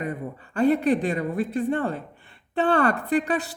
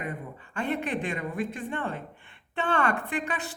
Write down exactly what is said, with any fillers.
Дерево. А яке дерево? Ви впізнали? Так, це каштан.